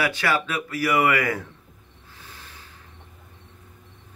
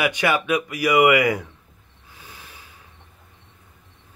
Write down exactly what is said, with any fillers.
I chopped up for your ass.